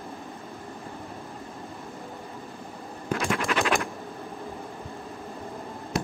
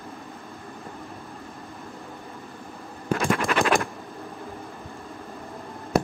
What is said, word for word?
(no speech)